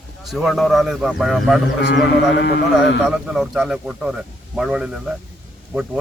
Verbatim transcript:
ಶಿವಣ್ಣವ್ರು ಬಾಟಪುರ ಶಿವಣ್ಣವ್ರು ಆಲೆ ಕೊಟ್ಟವ್ರೆ, ತಾಲೂಕಿನಲ್ಲಿ ಅವ್ರು ಚಾಲನೆ ಕೊಟ್ಟವ್ರೆ ಮಳವಳ್ಳಿಲಿಂದ. ಬಟ್